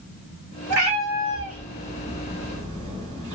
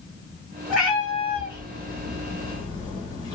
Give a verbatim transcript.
(no speech)